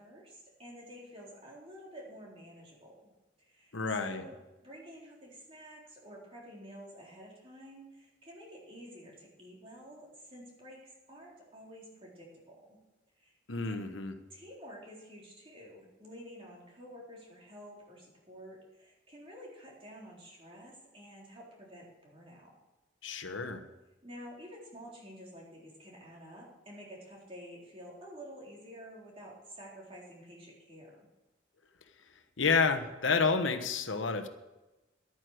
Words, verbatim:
first, and the day feels a little bit more manageable. So, Right. bringing healthy snacks or prepping meals ahead of time can make it easier to eat well since breaks aren't always predictable. And Mhm. teamwork is huge too. Leaning on coworkers for help or support can really cut down on stress and help prevent burnout. Sure. Now, even small changes like these can add up and make a tough day feel a little easier without sacrificing patient care. Yeah, that all makes a lot of